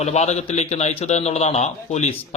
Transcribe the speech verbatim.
കൊലപാതകത്തിലേക്ക് നയിച്ചത് എന്നുള്ളതാണ് പോലീസ്